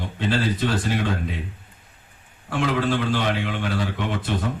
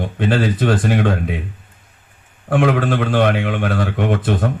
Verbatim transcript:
പിന്നെ തിരിച്ച് ബസ്സിനും കൂടെ വരണ്ടേ. നമ്മൾ ഇവിടുന്ന് ഇവിടുന്ന് വാണിയങ്ങളും വരെ നടക്കുക കുറച്ച് ദിവസം